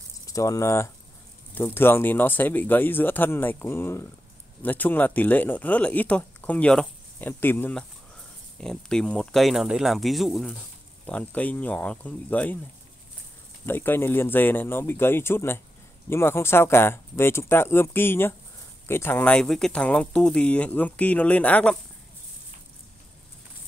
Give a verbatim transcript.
Còn thường thường thì nó sẽ bị gãy giữa thân này, cũng nói chung là tỷ lệ nó rất là ít thôi, không nhiều đâu. Em tìm xem nào, em tìm một cây nào đấy làm ví dụ, toàn cây nhỏ không bị gãy này. Đấy, cây này liền dề này nó bị gãy một chút này, nhưng mà không sao cả. Về chúng ta ươm ki nhá. Cái thằng này với cái thằng Long Tu thì ươm ki nó lên ác lắm.